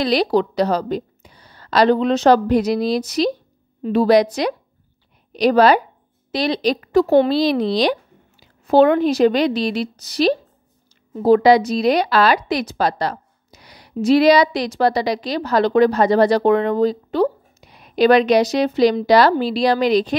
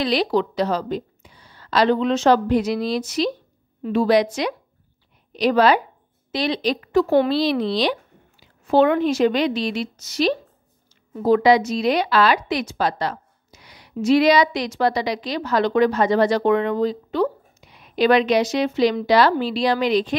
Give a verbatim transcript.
মিলে করতে হবে। আলুগুলো সব ভেজে নিয়েছি দু ব্যাচে। এবার তেল একটু কমিয়ে নিয়ে ফোড়ন হিসেবে দিয়ে দিচ্ছি গোটা জিরে আর তেজপাতা। জিরে আর তেজপাতাটাকে ভালো করে ভাজা ভাজা করে নেব একটু। এবার গ্যাসের ফ্লেমটা মিডিয়ামে রেখে